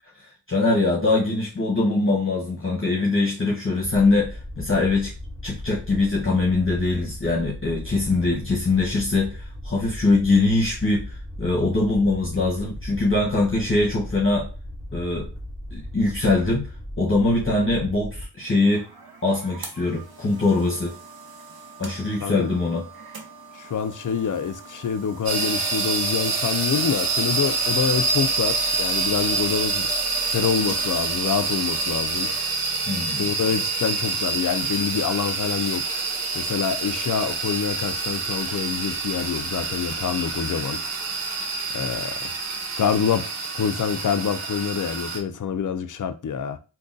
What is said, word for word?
Caner ya daha geniş bir oda bulmam lazım kanka. Evi değiştirip şöyle sen de mesela eve çık- çıkacak gibiyiz de tam emin de değiliz. Yani e, kesin değil. Kesinleşirse hafif şöyle geniş bir e, oda bulmamız lazım. Çünkü ben kanka şeye çok fena e, yükseldim. Odama bir tane box şeyi asmak istiyorum. Kum torbası. Aşırı Kanka yükseldim ona. şu an şey ya Eskişehir'de o kadar geniş bir oda olacağını sanmıyorum da senin de odan evet çok dar. Yani birazcık odanın ferah olması lazım, rahat olması lazım. Bu Hmm. oda evet cidden çok dar. Yani belli bir alan falan yok. Mesela eşya koymaya kalksan şu an koyabilecek bir yer yok. Zaten yatağın da kocaman. Ee, Gardırop koysan gardırop koymaya da yer yok. Evet sana birazcık şart ya.